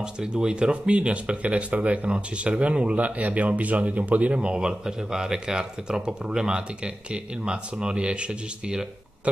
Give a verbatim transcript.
i nostri due Eater of Millions, perché l'extra deck non ci serve a nulla e abbiamo bisogno di un po' di removal per levare carte troppo problematiche che il mazzo non riesce a gestire.